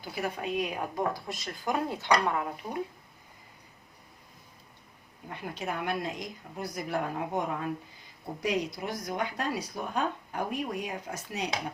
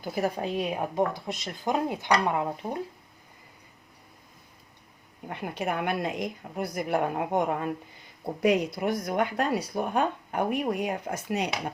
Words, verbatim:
حطه كده في اي اطباق تخش الفرن يتحمر على طول. يبقى احنا كده عملنا ايه؟ رز بلبن، عباره عن كوبايه رز واحده نسلقها قوي، وهي في اثناء